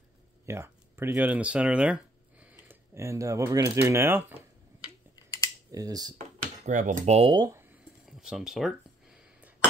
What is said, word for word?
Yeah, pretty good in the center there. And uh, what we're going to do now is grab a bowl of some sort.